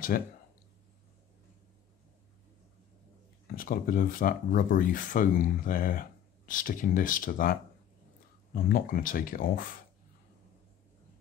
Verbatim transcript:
That's it. It's got a bit of that rubbery foam there, sticking this to that. I'm not going to take it off.